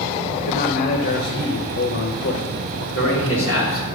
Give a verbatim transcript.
Manage our speed, quote unquote, during his absence.